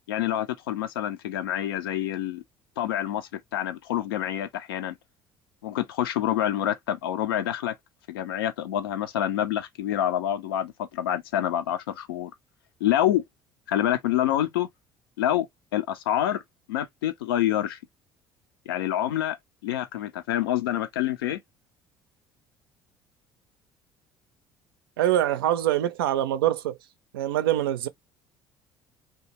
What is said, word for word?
يعني لو هتدخل مثلا في جمعية زي الطابع المصري بتاعنا، بيدخلوا في جمعيات أحيانا، ممكن تخش بربع المرتب أو ربع دخلك في جمعية تقبضها مثلا مبلغ كبير على بعضه بعد فترة، بعد سنة، بعد عشر شهور. لو خلي بالك من اللي أنا قلته، لو الأسعار ما بتتغيرش، يعني العملة ليها قيمتها. فاهم قصدي أنا بتكلم في إيه؟ ايوه، يعني حافظه قيمتها على مدار ف- مدى من الزمن.